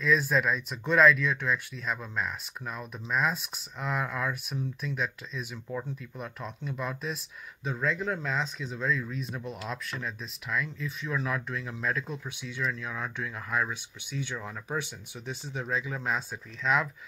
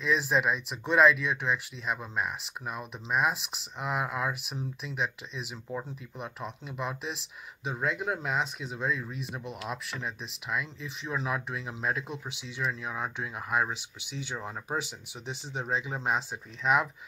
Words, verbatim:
is that it's a good idea to actually have a mask. Now, the masks are, are something that is important. People are talking about this. The regular mask is a very reasonable option at this time if you are not doing a medical procedure and you're not doing a high-risk procedure on a person. So this is the regular mask that we have.